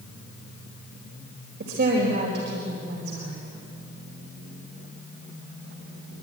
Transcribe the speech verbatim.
It's very hard to keep